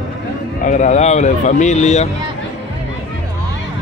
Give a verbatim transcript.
agradable, familia.